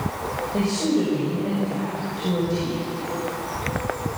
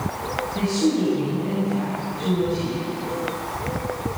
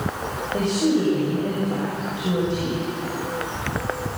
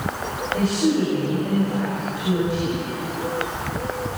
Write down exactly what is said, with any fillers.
They suited me, in fact, to a T.